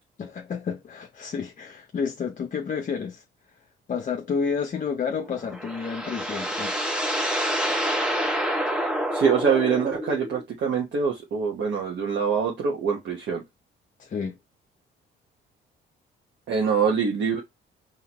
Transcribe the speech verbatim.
Sí, listo. ¿Tú qué prefieres? ¿Pasar tu vida sin hogar o pasar tu vida en prisión? Uf, Sí, o sea, vivir en la calle prácticamente, o, s- o, bueno, de un lado a otro, o en prisión. sí. Eh, no, li- libre.